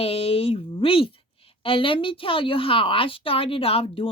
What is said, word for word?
a wreath. And let me tell you how I started off doing